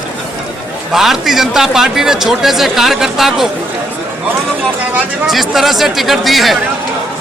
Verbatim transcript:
Bharatiya Janata party ने छोटे से कार्यकर्ता को जिस तरह से टिकट दी है